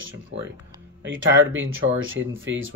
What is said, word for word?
Question for you. Are you tired of being charged hidden fees